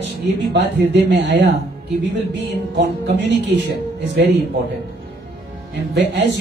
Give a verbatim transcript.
ये भी बात हृदय में आया कि we will be in communication is very important, and as